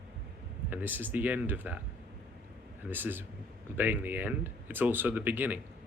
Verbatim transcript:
And this is the end of that. And this is being the end, it's also the beginning.